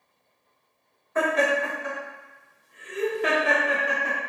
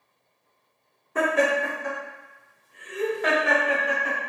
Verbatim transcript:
(no speech)